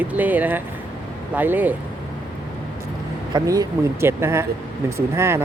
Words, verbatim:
ติดเล่นะฮะลายเล่คันนี้หมื่นเจ็ดนะฮะหนึ่งศูนย์ห้า